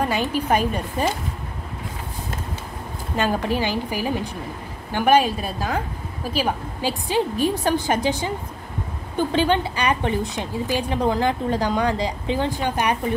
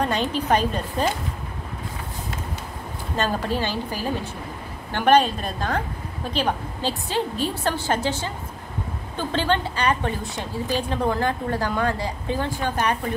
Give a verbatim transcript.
Ninety ஃபைவ்ல இருக்குது. நாங்கள் அப்படியே நைன்ட்டி ஃபைவ்ல மென்ஷன் பண்ணிக்கிறோம். நம்மளாக எழுதுறது தான். ஓகேவா? Next give some suggestions to prevent air pollution. இது பேஜ் நம்பர் ஒன் ஆர் டூவில் தாம்மா அந்த ப்ரிவென்ஷன் ஆஃப் ஏர் பொல்யூஷன்